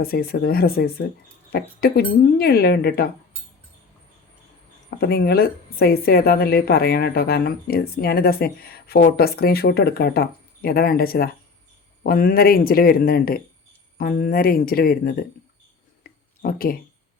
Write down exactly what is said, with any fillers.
Size അത് വേറെ size പറ്റ കുഞ്ഞുള്ളുണ്ട് കേട്ടോ. അപ്പോൾ നിങ്ങൾ സൈസ് ഏതാണെന്നുള്ളത് പറയണം കേട്ടോ. കാരണം ഞാനിതാ ഫോട്ടോ സ്ക്രീൻഷോട്ട് എടുക്കാം കേട്ടോ. ഏതാ വേണ്ട വെച്ചതാ ഒന്നര ഇഞ്ചിൽ വരുന്നുണ്ട്, ഒന്നര ഇഞ്ചിൽ വരുന്നത്. ഓക്കെ,